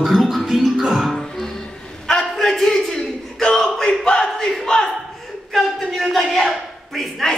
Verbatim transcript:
вокруг пенька. Отвратительный, глупый, падлый хвост! Как ты мне надоел! Признайся!